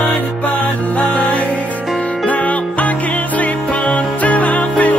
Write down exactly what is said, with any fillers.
blinded by the light.